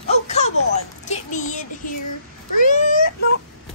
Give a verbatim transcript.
Oh, come on. Get me in here. No.